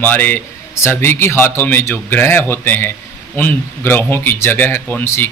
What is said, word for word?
हमारे सभी के हाथों में जो ग्रह होते हैं उन ग्रहों की जगह कौन सी